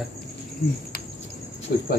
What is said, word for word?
Pushpa